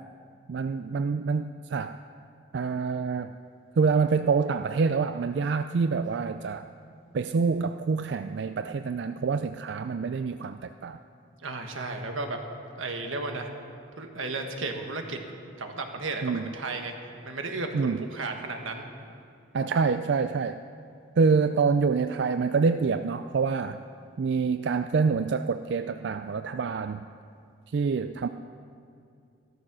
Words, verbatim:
มันมันมันสะอ่าคือเวลามันไปโตต่างประเทศแล้วอะมันยากที่แบบว่าจะไปสู้กับคู่แข่งในประเทศนั้นๆเพราะว่าสินค้ามันไม่ได้มีความแตกต่างอ่าใช่แล้วก็แบบไอ้เรียกว่านะไอ้แลนด์สเคปของธุรกิจกับต่างประเทศก็ไม่เหมือนไทยไงมันไม่ได้เอื้อผลผูกขาดขนาดนั้นอ่าใช่ใช่ใช่คือตอนอยู่ในไทยมันก็ได้เปรียบเนาะเพราะว่ามีการเกื้อหนุนจากกฎเกณฑ์ต่างๆของรัฐบาลที่ทำ